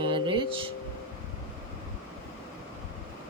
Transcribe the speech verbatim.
marriage